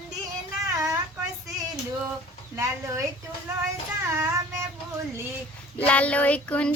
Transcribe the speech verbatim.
দিনা কৈছিলো লালৈ তোলৈ যামে বুলি লালৈ কোন